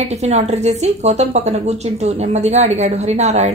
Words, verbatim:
Tiffin order చేసి గౌతమ్ పక్కన కూర్చుంటూ నెమ్మదిగా అడిగాడు హరినారాయణ.